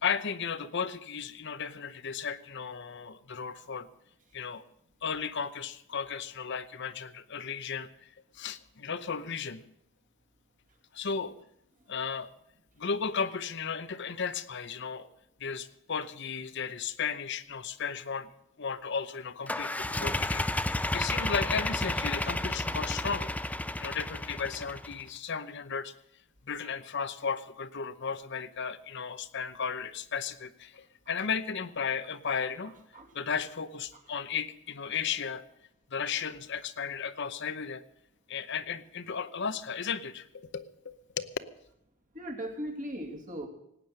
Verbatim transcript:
I think you know the Portuguese, you know, definitely they set you know the road for you know early conquest, conquest, you know, like you mentioned, religion, you know, through religion. So uh, global competition, you know, int- intensifies. You know, there's Portuguese, there is Spanish. You know, Spanish want want to also you know compete with Europe. It seems like every century the competition got stronger. You know, definitely by seventies, seventeen hundreds, Britain and France fought for control of North America. You know, Spain guarded its Pacific, and American empire. Empire. You know, the Dutch focused on A- you know Asia. The Russians expanded across Siberia and, and, and into Alaska, isn't it? Yeah, definitely. So